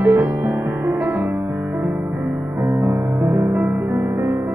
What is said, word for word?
(no speech)